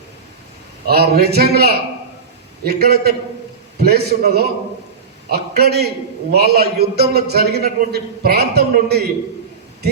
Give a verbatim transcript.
ఆ నిజంగా ఎక్కడైతే ప్లేస్ ఉన్నదో అక్కడి వాళ్ళ యుద్ధంలో జరిగినటువంటి ప్రాంతం నుండి